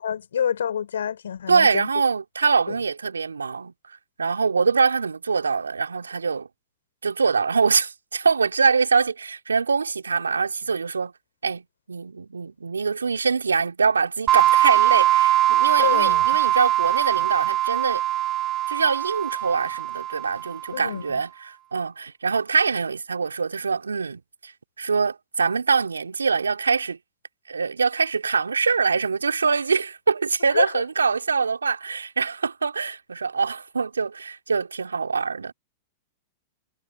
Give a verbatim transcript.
要又要照顾家庭，还能对，然自己后她老公对。也特别忙，然后我都不知道她怎么做到的，然后她就就做到了，然后我就就我知道这个消息，首先恭喜她嘛，然后其次我就说，哎，你你你你那个注意身体啊，你不要把自己搞太累，因为因为因为你知道国内的领导他真的就是要应酬啊什么的，对吧？就就感觉，嗯。嗯，然后他也很有意思，他跟我说，他说，嗯，说咱们到年纪了，要开始，呃，要开始扛事儿来什么，就说了一句我觉得很搞笑的话，然后我说哦，就就挺好玩儿的。